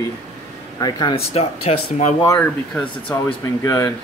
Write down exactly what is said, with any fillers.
I kind of stopped testing my water because it's always been good.